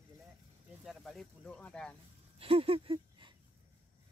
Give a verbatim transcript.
Bicara balik punduk ada.